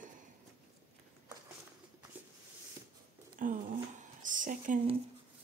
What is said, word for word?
uh, second